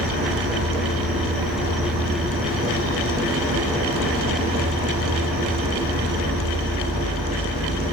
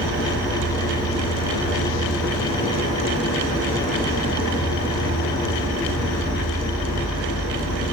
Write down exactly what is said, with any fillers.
(no speech)